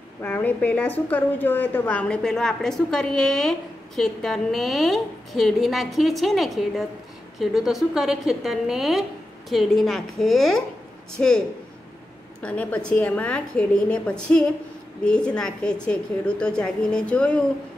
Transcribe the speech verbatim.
વાવણી પહેલાં શું કરવું જોઈએ? તો વાવણી પહેલાં આપણે શું કરીએ? ખેતરને ખેડી નાખીએ છીએ ને. ખેડૂત ખેડૂતો શું કરે? ખેતરને ખેડી નાખે છે અને પછી એમાં ખેડીને પછી બીજ નાખે છે. ખેડૂતો જાગીને જોયું